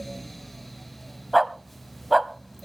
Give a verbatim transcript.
(no speech)